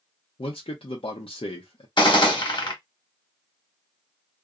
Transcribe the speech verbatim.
Let's get to the bottom safe.